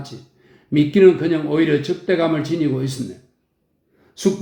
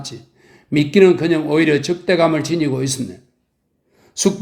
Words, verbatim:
믿기는 그냥 오히려 적대감을 지니고 있습니다.